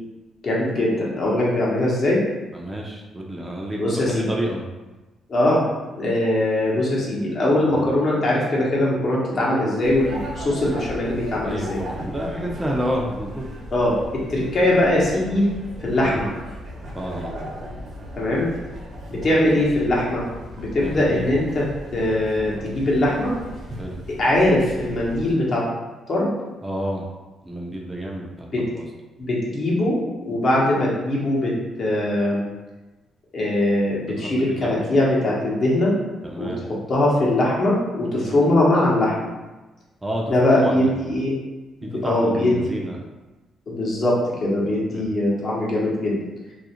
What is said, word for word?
جامد جدا. اقول لك بيعملوها ازاي. ماشي، قول لي، انا ليك بص يا قول لي سيدي. طريقة. اه آه، بص يا سيدي، الاول المكرونه انت عارف كده كده المكرونه بتتعمل ازاي، والصوص البشاميل بيتعمل ايوه ازاي. طبعا، ده حاجات سهلة، اه المفروض. اه التركايه بقى يا سيدي في اللحمه. اه. تمام. بتعمل ايه في اللحمه؟ بتبدا ان انت ت- تجيب اللحمه. حلو. عارف المنديل بتاع الطرب؟ اه، المنديل ده جامد بتاع بت... الطبخ اصلا. بتجيبه، وبعد ما تجيبه بت آه، آه، بتشيل بتسبك اللحمة. الكلاكيع بتاعت الدهنة، تمام. وتحطها في اللحمة وتفرمها مع اللحمة. اه، ده بقى تفرمه واحدة. بيدي ايه؟ يدي ب- اه طعم ابن بيدي. لذينة. بالظبط كده، حلو. بيدي طعم جامد جدا.